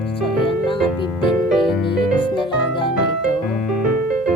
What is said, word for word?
So, ayan, mga fifteen minutes nalaga na ito.